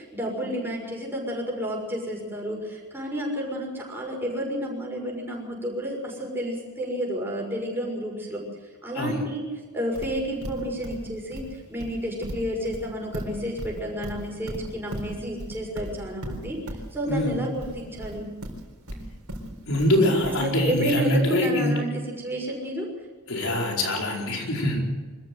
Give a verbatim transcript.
డబ్బులు డిమాండ్ చేసి దాని తర్వాత బ్లాక్ చేసేస్తారు. కానీ అక్కడ మనం చాలా ఎవరిని నమ్మాలి, ఎవరిని నమ్మొద్దో కూడా అసలు తెలిసి తెలియదు ఆ టెలిగ్రామ్ గ్రూప్స్‌లో. అవును. అలాంటి ఆహ్, ఫేక్ ఇన్ఫర్మేషన్ ఇచ్చేసి మేము ఈ టెస్ట్ క్లియర్ చేస్తామని ఒక మెసేజ్ పెట్టంగానే ఆ మెసేజ్‌కి నమ్మేసి ఇచ్చేస్తారు చాలామంది. సో దాన్ని హ్మ్. ఎలా గుర్తించాలి? ముందుగా అంటే అంటే ఎప్పుడైనా మీరన్నట్టుగా ఎదుర్కొన్నారా ఏంటంటే అలాంటి సిట్యుయేషన్ మీరు? యాహ్! చాలా అండి.